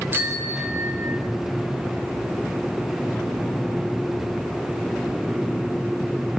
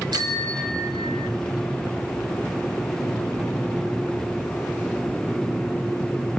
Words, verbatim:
(no speech)